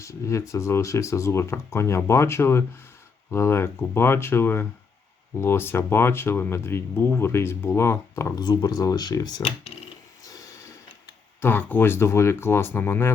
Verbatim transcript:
здається, залишився зубр. Так, коня бачили, лелеку бачили, лося бачили, медвідь був, рись була. Так, зубр залишився. Так, ось доволі класна монета.